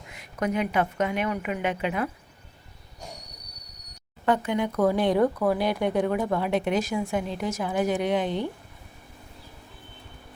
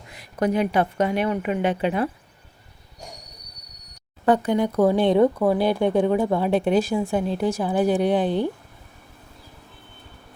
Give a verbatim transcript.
కొంచెం టఫ్గానే ఉంటుండే అక్కడ. పక్కన కోనేరు, కోనేరు దగ్గర కూడా బాగా డెకరేషన్స్ అనేటివి చాలా జరిగాయి.